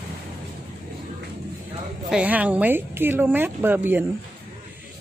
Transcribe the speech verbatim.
Phải hàng mấy km bờ biển.